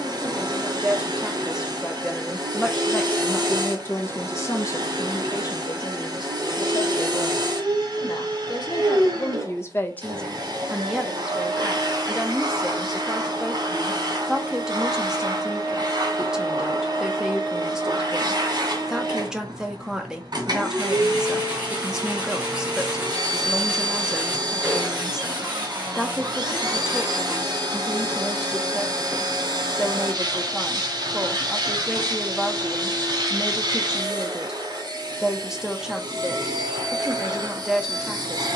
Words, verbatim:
There's the checklist for generally. Much next and not being able to enter into some sort of communication with aliens. Now, there's no doubt that one of you is very teasing, and the other is very frank, and I must say I'm surprised at both of you. Thalcave did not understand Thumika, it turned out, though Fayuko understood him. Thalcave drank very quietly, without hurrying himself, picking small gulps, but as long as the lazo was going inside. Thalcave thought he could talk to him, and Fayuko understood perfectly, though unable to reply, for, after a great deal of arguing, the noble creature yielded, though he still champed a bit. I think they did not dare to attack us.